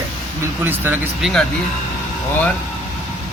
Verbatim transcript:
बिल्कुल इस तरह की स्प्रिंग आती है और